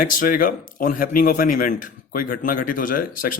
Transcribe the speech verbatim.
next रहेगा on happening of an event, कोई घटना घटित हो जाए, सेक्शन